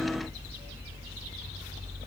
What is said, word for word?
(no speech)